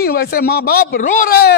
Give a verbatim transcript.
वैसे माँ बाप रो रहे